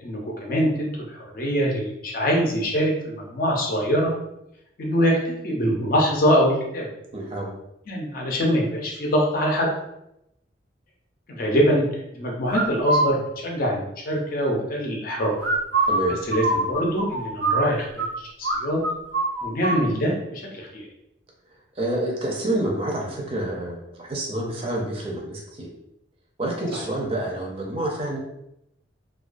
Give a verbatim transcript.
إنكم كمان تدوا الحرية للي مش عايز يشارك في المجموعة الصغيرة إنه يكتفي بالملاحظة أو الكتابة، نحاول. يعني علشان ما يبقاش في ضغط على حد. غالبا المجموعات الأصغر بتشجع المشاركة وبتقلل الإحراج، تمام. بس لازم برضو إننا نراعي اختلاف الشخصيات ونعمل ده بشكل اختياري. آآ التقسيم المجموعات على فكرة باحس إن هو ب فعلًا بيفرق مع ناس كتير، ولكن صحيح. السؤال بقى لو المجموعة فعلًا